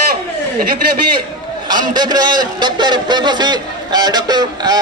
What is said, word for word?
जितने भी हम देख रहे हैं डॉक्टर प्रोफेसर डॉक्टर